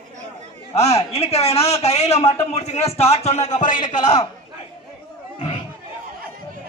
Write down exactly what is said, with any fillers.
இழுக்க வேணாம், கையில மட்டும் முடிச்சுங்க. ஸ்டார்ட் சொன்னதுக்கு அப்புறம் இழுக்கலாம்.